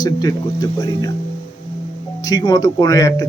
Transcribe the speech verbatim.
concentrate করতে পারি না, ঠিক মতো কোনো একটা